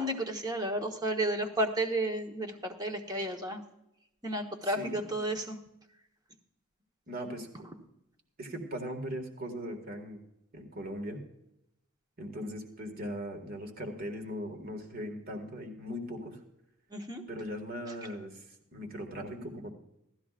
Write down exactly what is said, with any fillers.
De curiosidad, la verdad, sobre de los carteles, de los carteles que hay allá, de narcotráfico, Sí, todo eso. no, pues es que pasaron varias cosas acá en, en Colombia, entonces pues ya, ya los carteles no, no se ven tanto, hay muy pocos, Ujú. pero ya es más microtráfico, como